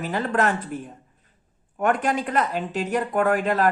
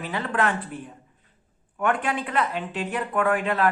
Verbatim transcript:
Terminal branch भी है। और क्या निकला, एंटीरियर कोरोइडल